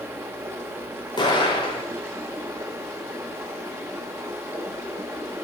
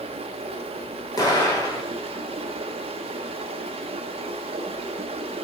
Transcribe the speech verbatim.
(no speech)